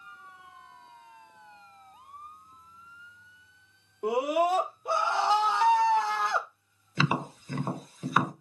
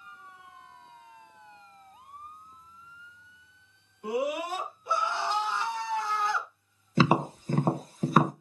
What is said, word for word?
Oh!